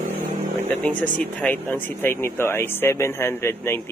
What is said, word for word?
Pagdating sa seat height, ang seat height nito ay seven hundred ninety